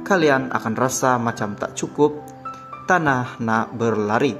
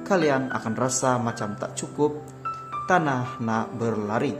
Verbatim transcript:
kalian akan rasa macam tak cukup, tanah nak berlari.